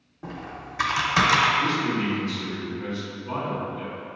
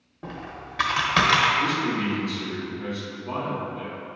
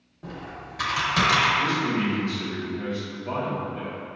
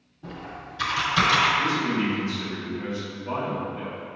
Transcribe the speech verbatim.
This can be considered as violent death.